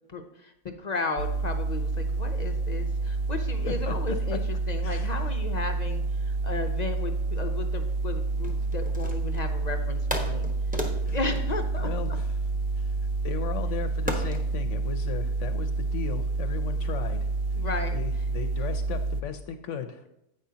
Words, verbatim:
the crowd probably was like, "What is this?" Which is always interesting. Like, how are you having an event with uh, with the with a group that won't even have a reference point? Yeah. Well, they were all there for the same thing. It was uh, that was the deal. Everyone tried. Right. They, they dressed up the best they could.